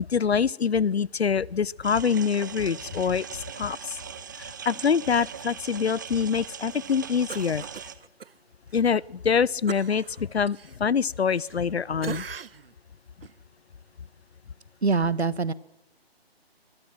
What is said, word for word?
Delays even lead to discovering new routes or stops. I've learned that flexibility makes everything easier. You know, those moments become funny stories later on. Yeah, definitely.